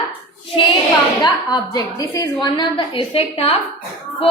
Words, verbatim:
shape of the object. This is one of the effect of